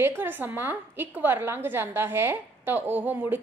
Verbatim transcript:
ਜੇਕਰ ਸਮਾਂ ਇੱਕ ਵਾਰ ਲੰਘ ਜਾਂਦਾ ਹੈ ਤਾਂ ਉਹ ਮੁੜ